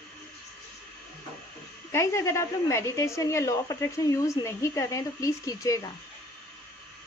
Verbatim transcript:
Guys अगर आप लोग मेडिटेशन या लॉ ऑफ अट्रैक्शन यूज़ नहीं कर रहे हैं तो प्लीज़ कीजिएगा।